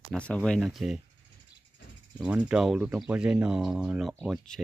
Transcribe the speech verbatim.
nó sao vậy nó chị món trâu lúc trong bao giờ nó là ớt chị